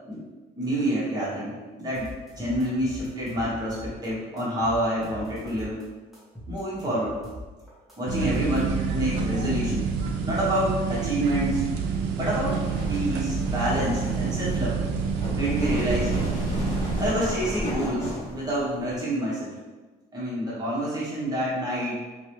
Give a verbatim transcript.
New Year gathering that genuinely shifted my perspective on how I wanted to live moving forward. Watching everyone make resolution, not about achievements, but about peace, balance, and self-love, made me realize I was chasing goals without nurturing myself. I mean, the conversation that night